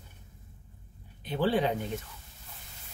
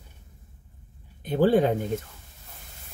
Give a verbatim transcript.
애벌레라는 얘기죠.